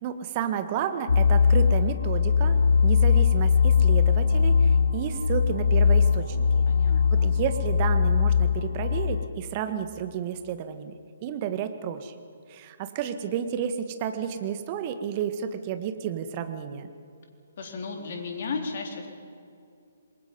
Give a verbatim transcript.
Ну, самое главное– это открытая методика, независимость исследователей и ссылки на первоисточники. Вот Понятно. если данные можно перепроверить и сравнить с другими исследованиями, им доверять проще. А скажи, тебе интереснее читать личные истории или все-таки объективные сравнения? Слушай, ну для меня чаще